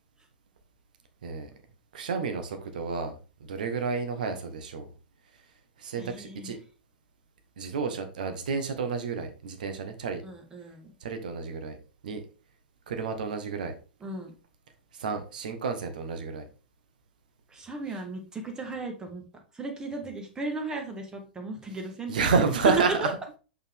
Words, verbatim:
えーくしゃみの速度はどれぐらいの速さでしょう？選択肢いち、自動車、あ、自転車と同じぐらい。自転車ね、チャリ。うんうんチャリと同じぐらい。に、車と同じぐらい。うん。さん、新幹線と同じぐらい。くしゃみはめちゃくちゃ速いと思った。それ聞いたとき光の速さでしょって思ったけど、選択肢やばい